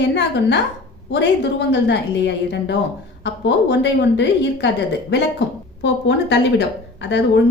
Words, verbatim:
என்ன ஆகும்னா ஒரே துருவங்கள் தான் இல்லையா இரண்டும், அப்போ ஒன்றை ஒன்று ஈர்க்காதது, விளக்கும், போ போன்னு தள்ளிவிடும். அதாவது ஒழுங்கு